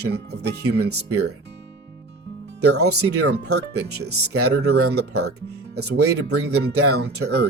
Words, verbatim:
of the human spirit. They're all seated on park benches scattered around the park as a way to bring them down to earth.